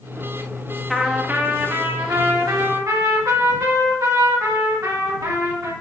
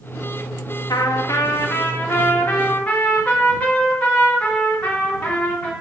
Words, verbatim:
(no speech)